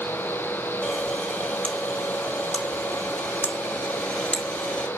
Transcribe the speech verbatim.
(no speech)